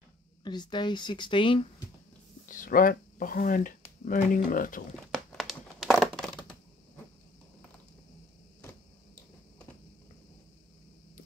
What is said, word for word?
It is day sixteen. Just right behind Moaning Myrtle.